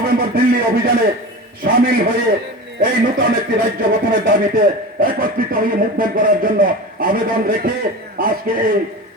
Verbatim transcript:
November Delhi অভিযানে সামিল হয়ে এই নতুন একটি রাজ্য গঠনের দাবিতে একত্রিত হয়ে মুভমেন্ট করার জন্য আবেদন রেখে আজকে এই